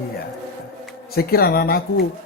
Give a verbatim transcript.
Iya. Saya kira anak-anakku